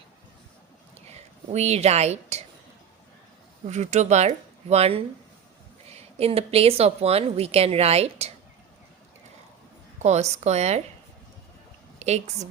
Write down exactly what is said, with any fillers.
we write root over one. In the place of one, we can write cos square x